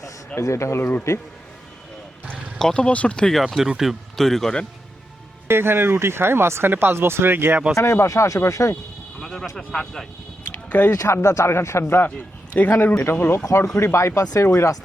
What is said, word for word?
এই যে এটা হলো রুটি। কত বছর থেকে আপনি রুটি তৈরি করেন? এখানে রুটি খাই, মাঝখানে পাঁচ বছরের গ্যাপ আছে। এখানে বাসা আশেপাশে আমাদের বাসা সারদা, এই সারদা চারঘাট সারদা। এখানে এটা হলো খড়খড়ি বাইপাসের ওই রাস্তা।